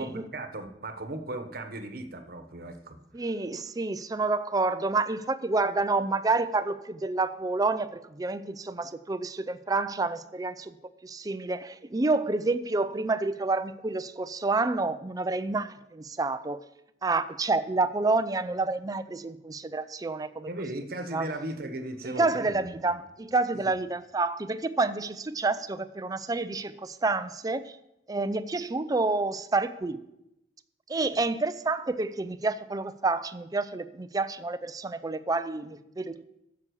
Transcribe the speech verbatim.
mercato, ma comunque è un cambio di vita proprio, ecco. Sì, sì, sono d'accordo, ma infatti guarda, no, magari parlo più della Polonia perché ovviamente insomma se tu hai vissuto in Francia è un'esperienza un po' più simile. Io per esempio prima di ritrovarmi qui lo scorso anno non avrei mai pensato a, cioè la Polonia non l'avrei mai presa in considerazione come E vedi, i casi prospettiva. della vita che I dicevo casi della sempre. vita, i casi della vita infatti, perché poi invece è successo che per una serie di circostanze eh, mi è piaciuto stare qui. E è interessante perché mi piace quello che faccio, mi piace le- mi piacciono le persone con le quali mi vedo